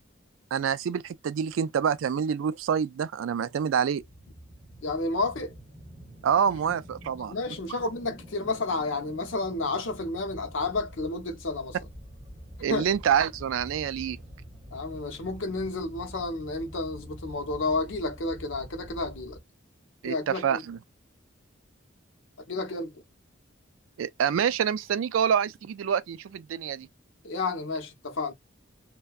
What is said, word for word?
انا هسيب الحتة دي ليك انت بقى تعمل لي الويب سايت ده، انا معتمد عليه. يعني موافق. اه موافق طبعا. ماشي، مش هاخد منك كتير، مثلا يعني مثلا عشرة في المية من اتعابك لمدة سنة مثلا. اللي انت عايزه انا عينيا ليك. يا عم ماشي، ممكن ننزل مثلا امتى نظبط الموضوع ده، واجي لك كده كده كده كده هجي لك. هجي لك امتى؟ اتفقنا. هجي لك امتى؟ آه، ماشي انا مستنيك اهو، لو عايز تيجي دلوقتي نشوف الدنيا دي. يعني ماشي اتفقنا.